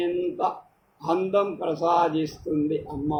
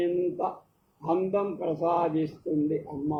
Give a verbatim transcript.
ఎంత అందం ప్రసాదిస్తుంది అమ్మ.